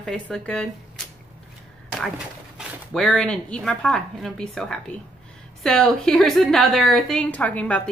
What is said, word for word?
Face look good, I wear it and eat my pie and I'll be so happy. So here's another thing talking about the